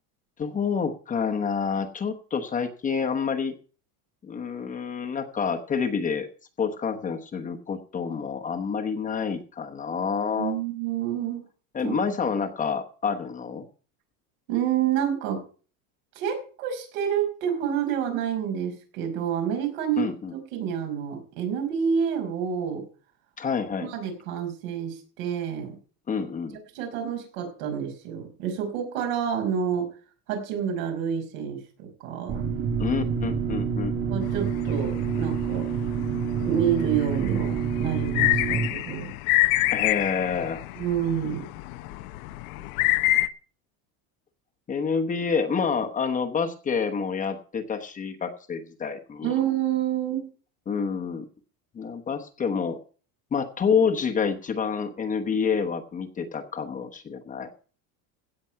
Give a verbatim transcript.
どうかな。ちょっと最近あんまり、うーん、なんかテレビでスポーツ観戦することもあんまりないかうーな。ん、え、そう。舞さんはなんかあるの？うーん、なんか、チェックしてるってほどではないんですけど、アメリカに行ったうんうん。時にあの、エヌビーエー をはいはい。生で観戦して、うんうん。めちゃくちゃ楽しかったんですよ。で、そこから、あの、八村塁選手とかうんうんうんうん。はちょっと、なんか、見るようにはなりましたけど。へうん。え。エヌビーエー、まあ、あの、バスケもやってたし、学生時代うーに。ん。うん。なバスケも、まあ当時が一番 エヌビーエー は見てたかもしれない。